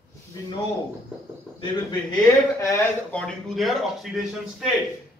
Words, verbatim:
we know they will behave as according to their oxidation state.